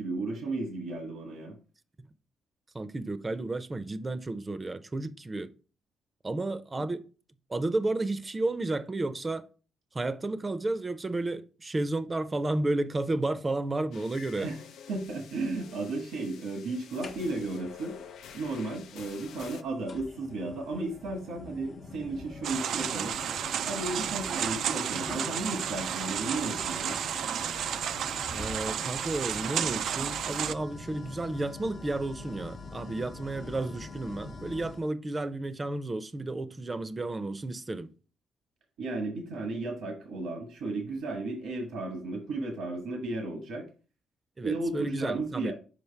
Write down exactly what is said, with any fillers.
gibi uğraşamayız gibi geldi bana ya. Kanka Gökay'la uğraşmak cidden çok zor ya. Çocuk gibi. Ama abi adada bu arada hiçbir şey olmayacak mı? Yoksa hayatta mı kalacağız? Yoksa böyle şezlonglar falan böyle kafe bar falan var mı ona göre? Adı şey, e, Beach Club değil aga orası. Normal e, bir tane ada, ıssız bir ada. Ama istersen hadi senin için şöyle bir şey yapalım. Hadi bir tane tane bir şey yapalım. Sen ne istersin? Ne istersin? Ee, kanka ne olsun? Abi, abi şöyle güzel yatmalık bir yer olsun ya. Abi yatmaya biraz düşkünüm ben. Böyle yatmalık güzel bir mekanımız olsun. Bir de oturacağımız bir alan olsun isterim. Yani bir tane yatak olan şöyle güzel bir ev tarzında, kulübe tarzında bir yer olacak. Bir de Evet böyle güzel oturacağımız bir tabii. yer.